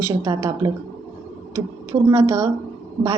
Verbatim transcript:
शकता आता आपलं तूप पूर्णतः